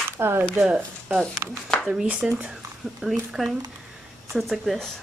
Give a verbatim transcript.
uh, the uh, the recent leaf cutting. So it's like this.